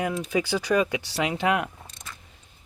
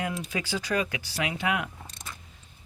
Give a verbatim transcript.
and fix a truck at the same time.